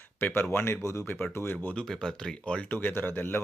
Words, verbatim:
paper one ಇರ್ಬೋದು, paper two ಇರ್ಬೋದು, paper three all together ಅದೆಲ್ಲ